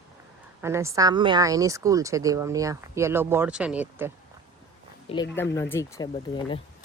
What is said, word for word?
અને સામે આ એની સ્કૂલ છે દેવમની, આ યલો બોર્ડ છે ને એ તે એટલે એકદમ નજીક છે બધું એને.